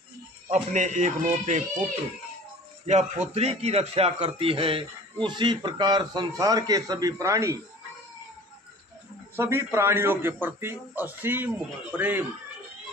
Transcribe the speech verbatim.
अपने एकलौते पुत्र या पुत्री की रक्षा करती है, उसी प्रकार संसार के सभी प्राणी सभी प्राणियों के प्रति असीम प्रेम